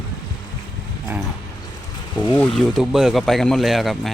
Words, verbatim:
อ่าโอ้ยูทูบเบอร์ก็ไปกันหมดแล้วครับแม่